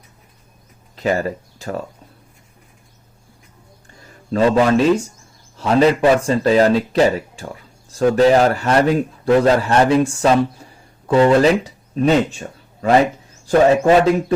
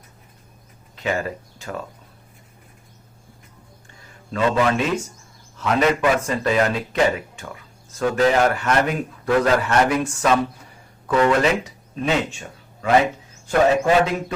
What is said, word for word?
character. No bond is one hundred percent ionic character. So they are having, those are having some covalent nature, right? So according to